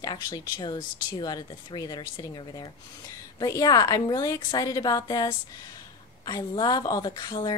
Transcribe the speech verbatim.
actually chose two out of the three that are sitting over there. But yeah, I'm really excited about this. I love all the color.